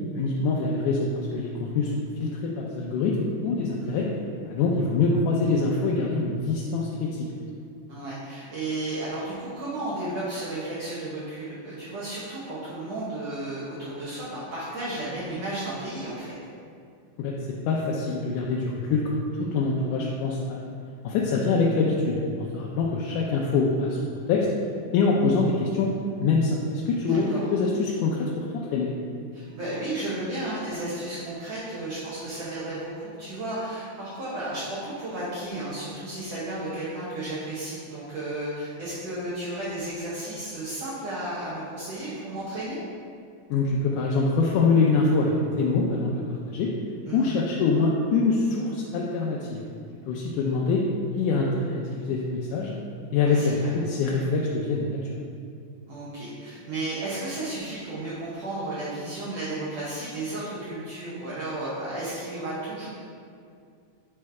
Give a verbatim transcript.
uniquement vers les réseaux, parce que les contenus sont filtrés par des algorithmes ou des intérêts. Bah, donc, il vaut mieux croiser les infos et garder une distance critique. Ouais, et alors du coup, comment on développe ce réflexe de recul? Heu, tu vois, surtout quand tout le monde, heu, autour de soi, ben, partage la même image d'un pays, en fait? En fait, c'est pas facile de garder du recul quand tout ton entourage pense pareil. En fait, ça vient avec l'habitude, en te rappelant que chaque info a son contexte et en posant des questions, même simples. Est-ce que tu voudrais D'accord. quelques astuces concrètes pour t'entraîner? Bah, oui, je veux bien, hein, des astuces concrètes, heu, je pense que ça m'aiderait beaucoup. Tu vois, parfois, bah, je prends tout pour acquis, hein, surtout si ça vient de quelqu'un que j'apprécie. Donc, heu, est-ce que tu aurais des exercices, heu, simples à à me conseiller pour m'entraîner? Donc, tu peux par exemple reformuler une info avec tes mots avant de la partager ou Mmh. chercher au moins une source alternative. Tu peux aussi te demander qui a intérêt à diffuser tes messages et Ouais, avec c'est la vrai. peine, ces réflexes deviennent naturels. OK. Mais est-ce que ça suffit pour mieux comprendre la vision de la démocratie des autres cultures? Ou alors, heu, bah, est-ce qu'il y aura toujours